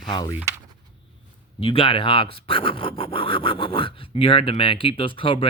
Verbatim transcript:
Holly. You got it, Hogs. You heard the man. Keep those Cobra